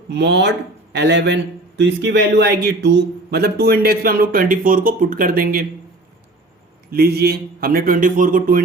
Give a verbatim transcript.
Mod eleven, तो इसकी value आएगी टू, मतलब टू इंडेक्स पे हम लोग ट्वेंटी फोर को पुट कर देंगे। लीजिए हमने ट्वेंटी फोर को टू